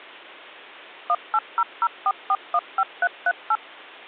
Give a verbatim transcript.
(no speech)